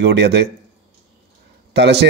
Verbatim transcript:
ഓടിയത്. തലശ്ശേരി